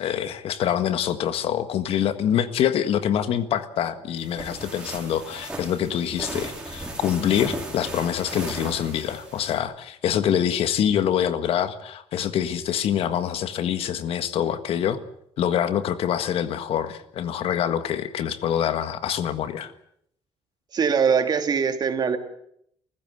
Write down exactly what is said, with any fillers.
eh, esperaban de nosotros o cumplir la... me- fíjate, lo que más me impacta y me dejaste pensando es lo que tú dijiste, cumplir las promesas que les dimos en vida. O sea, eso que le dije, sí, yo lo voy a lograr, eso que dijiste, sí, mira, vamos a ser felices en esto o aquello, lograrlo creo que va a ser el mejor, el mejor regalo que, que les puedo dar a, a su memoria. Sí, la verdad que sí, este me alegra